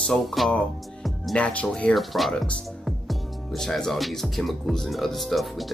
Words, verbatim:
so-called natural hair products, which has all these chemicals and other stuff with the